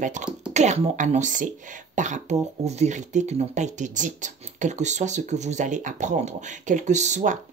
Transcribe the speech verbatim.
va être clairement annoncé par rapport aux vérités qui n'ont pas été dites, quel que soit ce que vous allez apprendre, quel que soit